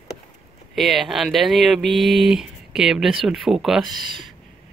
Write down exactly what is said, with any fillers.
Yeah, and then you'll be, okay, if this would focus,